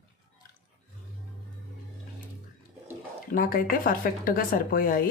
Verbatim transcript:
నాకైతే పర్ఫెక్ట్గా సరిపోయాయి.